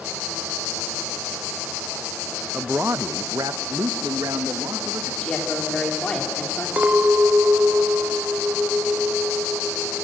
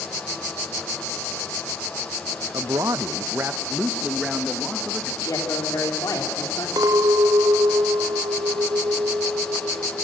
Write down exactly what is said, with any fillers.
A broadleaf wrapped loosely round the lock of a... Yes, I'm very quiet.